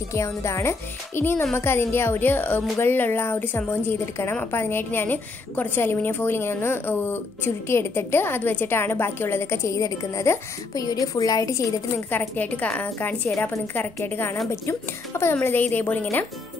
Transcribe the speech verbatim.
എത്തിക്കാവുന്നതാണ്. ഇനി നമുക്ക് അതിൻ്റെ ആ ഒരു മുകളിലുള്ള ആ ഒരു സംഭവം ചെയ്തെടുക്കണം. അപ്പോൾ അതിനായിട്ട് ഞാൻ കുറച്ച് അലുമിനിയം ഫോയിൽ ഇങ്ങനെ ഒന്ന് ചുരുട്ടിയെടുത്തിട്ട് അത് വെച്ചിട്ടാണ് ബാക്കിയുള്ളതൊക്കെ ചെയ്തെടുക്കുന്നത്. അപ്പോൾ ഈ ഒരു ഫുള്ളായിട്ട് ചെയ്തിട്ട് നിങ്ങൾക്ക് കറക്റ്റായിട്ട് കാണിച്ചു തരാം. അപ്പോൾ നിങ്ങൾക്ക് കറക്റ്റായിട്ട് കാണാൻ പറ്റും. അപ്പോൾ നമ്മളിതേ ഇതേപോലെ ഇങ്ങനെ